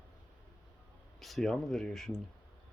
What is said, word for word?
Siyah mı veriyor şimdi?